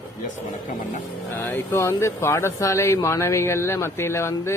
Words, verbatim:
இப்போ வந்து பாடசாலை மாணவிகள்ல மத்தியில வந்து